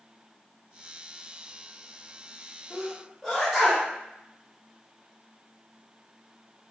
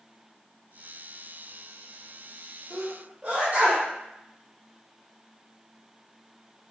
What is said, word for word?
(no speech)